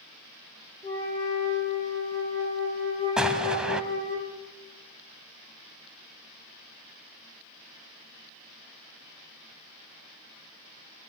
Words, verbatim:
(no speech)